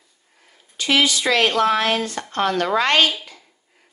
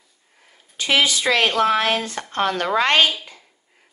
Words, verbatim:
two straight lines on the right,